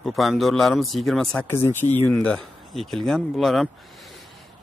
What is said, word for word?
Bu pomidorlarimiz yigirma sakkizinchi iyunda ekilgan. Bular ham